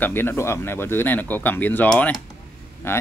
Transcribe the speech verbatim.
cảm biến độ ẩm này, và dưới này là có cảm biến gió này. Đấy,